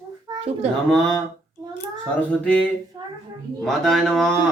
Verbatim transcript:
নমঃ সরস্বতী মাতায় নমঃ।